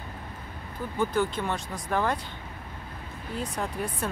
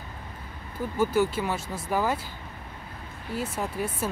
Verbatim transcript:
Тут бутылки можно сдавать. И, соответственно,